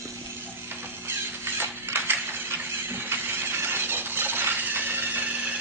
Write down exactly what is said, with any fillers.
(no speech)